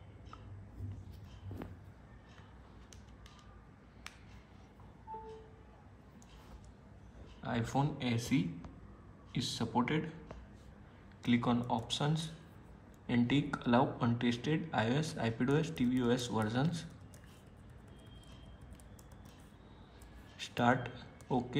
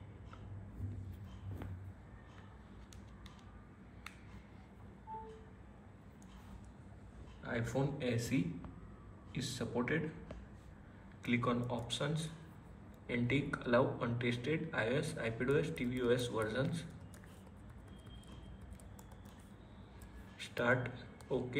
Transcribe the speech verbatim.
iPhone S E is supported. Click on options and tick allow untested iOS, iPadOS, tvOS versions. Start OK.